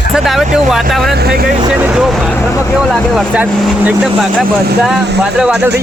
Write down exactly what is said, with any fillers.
વરસાદ આવે તેવું વાતાવરણ થઈ ગયું છે અને જો ભાખરામાં કેવો લાગે વરસાદ એકદમ ભાખરા બધા વાદળ વાદળ થઈ